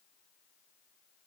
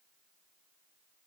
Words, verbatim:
(no speech)